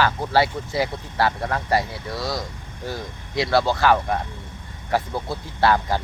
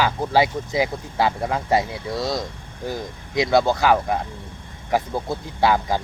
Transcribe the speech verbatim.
กดไลค์กดแชร์กดติดตามเป็นกำลังใจเนี่ยเด้อเออเห็นว่าบ่เข้ากันก็สิบ่กดติดตามกัน